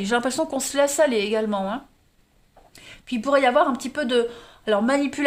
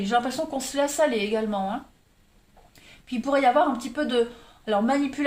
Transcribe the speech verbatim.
J'ai l'impression qu'on se laisse aller également. Hein. Puis il pourrait y avoir un petit peu de alors, manipulation